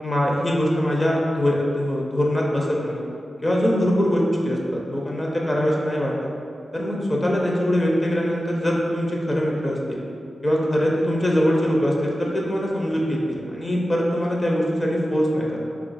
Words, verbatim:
मा ही गोष्ट माझ्या धो धो धोरणात बसत नाही किंवा अजून भरपूर गोष्टी असतात. लोकांना त्या कराव्याशा नाही वाटत. तर मग स्वतःला त्यांच्यापुढे व्यक्त केल्यानंतर जर तुमचे खरे मित्र असतील किंवा खरे तुमच्या जवळचे लोक असतील, तर ते तुम्हाला समजून घेतील आणि परत तुम्हाला त्या गोष्टीसाठी फोर्स नाही करणार.